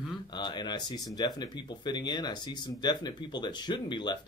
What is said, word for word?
Mm-hmm. uh, and I see some definite people fitting in. I see some definite people that shouldn't be left